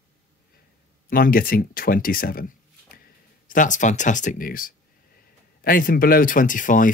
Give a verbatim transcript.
And I'm getting twenty-seven. So that's fantastic news. Anything below twenty-five